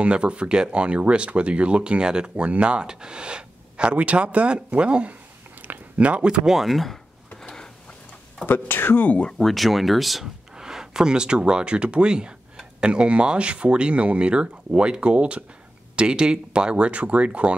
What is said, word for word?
you'll never forget on your wrist, whether you're looking at it or not. How do we top that? Well, not with one, but two rejoinders from Mister Roger Dubuis. An Homage forty millimeter white gold day date by retrograde chrono.